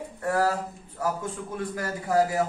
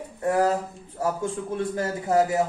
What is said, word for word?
आपको स्कूल में दिखाया गया